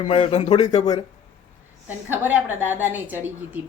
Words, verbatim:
મળે તને થોડી ખબર તને ખબર હે આપણા દાદાને ચડી ગઈ હતી